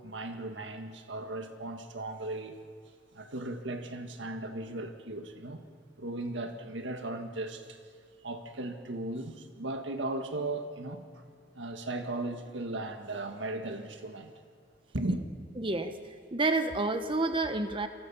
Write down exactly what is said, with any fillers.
mind remains or responds strongly uh, to reflections and uh, visual cues, you know, proving that mirrors aren't just optical tools, but it also, you know, uh, psychological and uh, medical instrument. Yes, there is also the interaction